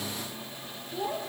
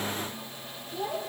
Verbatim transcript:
What?